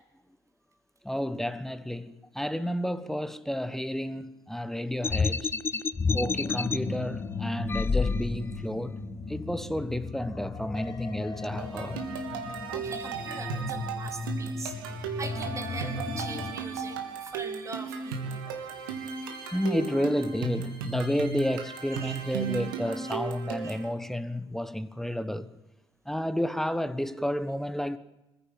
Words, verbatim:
Oh, definitely. I remember first uh, hearing uh, Radiohead's OK Computer and uh, just being floored. It was so different uh, from anything else I have heard. Okay Computer is a masterpiece. I think that album changed music for a lot of people. Mm, it really did. The way they experimented with uh, sound and emotion was incredible. Uh, do you have a discovery moment like?